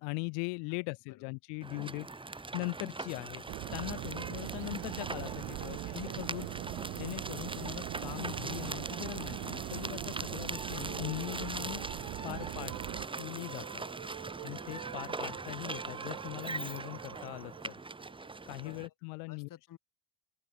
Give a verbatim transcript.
आणि जे लेट असेल, बरोबर. ज्यांची ड्यू डेट नंतरची आहे, त्यांना तुम्ही थोडंसं नंतरच्या काळासाठी ठेवा. जेणेकरून जेणेकरून तुम्हाला काम घरी येण्याची गरज नाही. महत्त्वाच्या सगळ्या गोष्टी नियोजनाने पार पाडली जातात आणि ते पार पाडताही येतात, जर तुम्हाला नियोजन करता आलं तर. काही वेळेस तुम्हाला मस्त नियोजन तुम